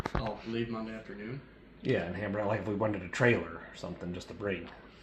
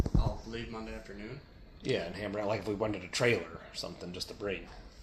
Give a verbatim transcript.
I'll leave Monday afternoon. Yeah, and hammer out like if we wanted a trailer or something just to bring.